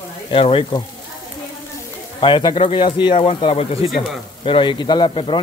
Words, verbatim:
Es rico. Para esta creo que ya sí aguanta la vueltecita. Pero hay que quitarle al pepperoni.